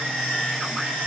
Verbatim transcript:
(no speech)